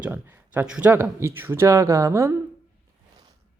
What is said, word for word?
자, 주자감. 이 주자감은